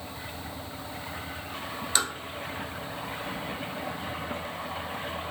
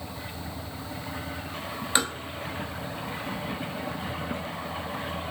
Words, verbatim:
(no speech)